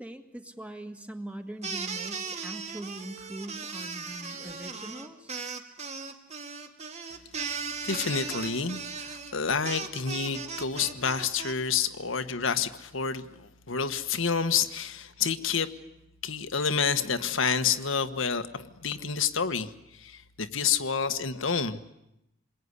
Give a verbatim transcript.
think that's why some modern remakes actually improve on the originals. Definitely, like the new Ghostbusters or Jurassic World, World films, they keep key elements that fans love while updating the story, the visuals, and tone.